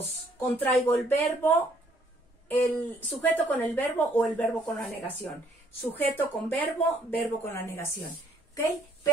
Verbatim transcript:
Contraigo el verbo, el sujeto con el verbo o el verbo con la negación. Sujeto con verbo, verbo con la negación. ¿Ok?